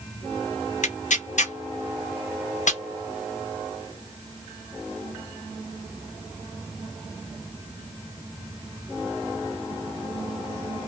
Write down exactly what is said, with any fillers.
(no speech)